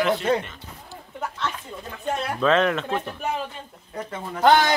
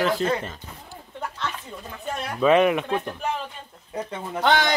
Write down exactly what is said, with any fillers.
Bueno, lo escucho. Esta es una